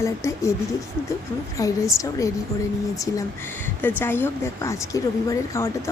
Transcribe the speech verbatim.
বেলাটা এদিকে কিন্তু আমি ফ্রাইড রাইসটাও রেডি করে নিয়েছিলাম। তো যাই হোক, দেখো আজকে রবিবারের খাওয়াটা তো